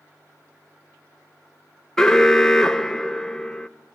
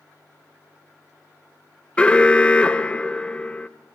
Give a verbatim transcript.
(no speech)